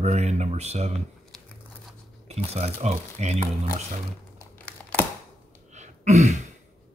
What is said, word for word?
Very end number seven. King size, oh, annual number seven.